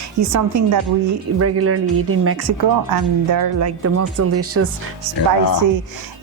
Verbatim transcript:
It's something that we regularly eat in Mexico, and they're like the most delicious, spicy. Yeah.